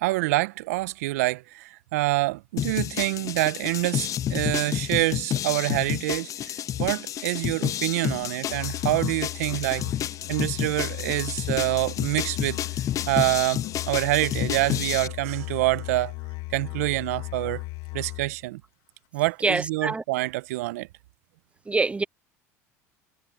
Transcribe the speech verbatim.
I would like to ask you, like, uh, do you think that Indus uh, shares our heritage? What is your opinion on it, and how do you think, like, Indus River is uh, mixed with uh, our heritage as we are coming toward the conclusion of our discussion? What is Yes, your uh, point of view on it? yeah,